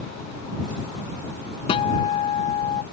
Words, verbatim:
(no speech)